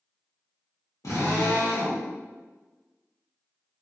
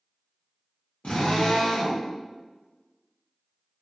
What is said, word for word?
(no speech)